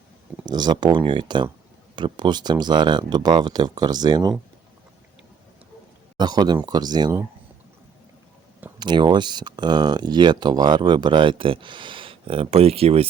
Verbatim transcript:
заповнюєте. Припустимо, зараз додати в корзину. Заходимо в корзину. І ось е, є товар, вибираєте, е, по якій ви